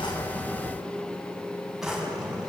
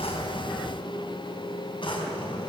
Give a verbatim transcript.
(no speech)